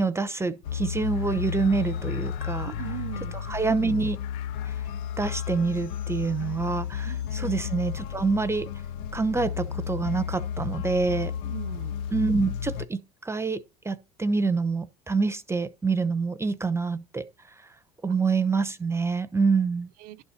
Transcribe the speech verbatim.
を出す基準を緩めるというか、うん。ちょっと早めに出してみるっていうのは、そうですね、ちょっとあんまり考えたことがなかったので、うん。うん、ちょっと一回やってみるのも、試してみるのもいいかなって思いますね。うん。ええ。